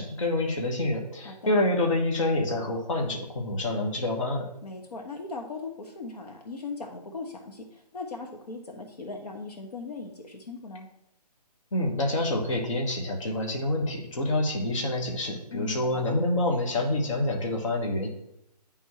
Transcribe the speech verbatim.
更容易取得信任。越好的，来越多的医生也在和患者共同商量治疗方案。没错儿。那遇到沟通不顺畅呀，医生讲的不够详细，那家属可以怎么提问，让医生更愿意解释清楚呢？嗯，那家属可以提前写下最关心的问题，逐条请医生来解释。比如嗯，好说，能的，不能帮我们详细讲讲这个方案的原因？